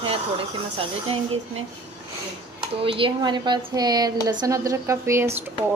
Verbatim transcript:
है, थोड़े से मसाले जाएंगे इसमें। तो ये हमारे पास है लहसुन अदरक का पेस्ट और